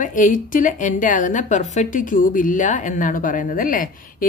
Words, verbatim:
എയ്റ്റിൽ എൻ്റെ ആകുന്ന perfect cube ഇല്ല എന്നാണ് പറയുന്നത് അല്ലേ.